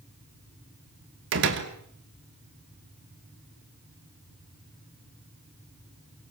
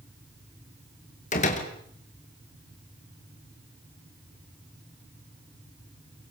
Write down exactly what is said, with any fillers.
(no speech)